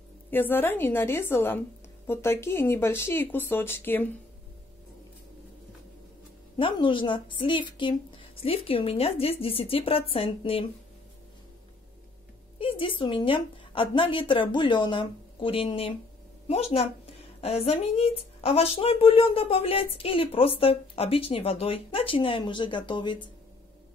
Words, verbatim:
Я заранее нарезала вот такие небольшие кусочки. Нам нужно сливки. Сливки у меня здесь десятипроцентные. И здесь у меня один литр бульона куриный. Можно заменить овощной бульон, добавлять или просто обычной водой. Начинаем уже готовить.